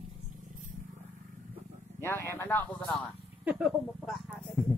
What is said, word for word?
Nha em anh đó không có đâu à.